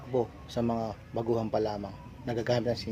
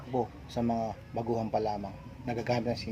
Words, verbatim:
bo sa mga baguhan pa lamang nagagamit ng